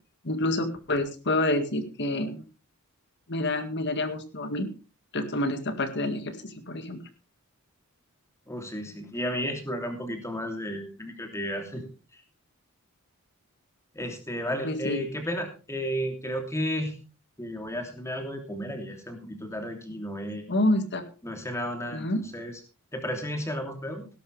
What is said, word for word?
Incluso, pues, puedo decir que me da me daría gusto a mí retomar esta parte del ejercicio, por ejemplo. Oh, sí, sí. Y a mí explorar un poquito más de, de mi creatividad. Este, vale, Pues eh, sí, qué pena. Eh, creo que, que voy a hacerme algo de comer, que ya está un poquito tarde aquí, no he, oh, está no he cenado nada, ujú. entonces, ¿te parece bien si hablamos luego?